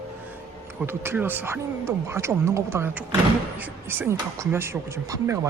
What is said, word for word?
이것도 틸러스 할인도 뭐 아주 없는 것보다 그냥 조금 있으니까 구매하시려고 지금 판매가 많이